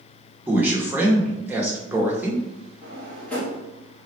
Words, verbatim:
Who is your friend? Asked Dorothy.